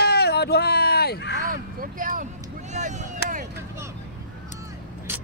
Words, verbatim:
Rồi đuôi. Số keo.